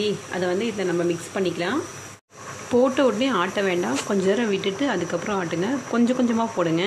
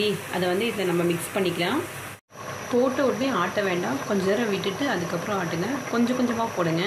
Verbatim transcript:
அதை வந்து இதில் நம்ம மிக்ஸ் பண்ணிக்கலாம். போட்ட உடனே ஆட்ட வேண்டாம், கொஞ்சம் நேரம் விட்டுட்டு அதுக்கப்புறம் ஆட்டுங்க. கொஞ்சம் கொஞ்சமாக போடுங்க.